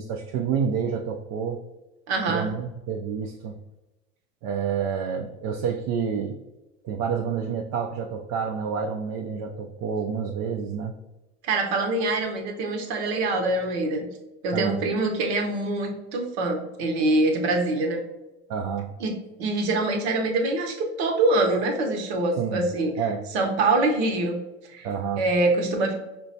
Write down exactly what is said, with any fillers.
Acho que o Green Day já tocou. Aham. Uh-huh. Ter visto. É, eu sei que tem várias bandas de metal que já tocaram, né? O Iron Maiden já tocou algumas vezes, né? Cara, falando em Iron Maiden, tem uma história legal do Iron Maiden. Eu tenho um primo que ele é muito fã. Ele é de Brasília, né? Uhum. E, e geralmente a Iron Maiden vem, acho que todo ano, né? Fazer show assim. É. São Paulo e Rio. Uhum. É, costuma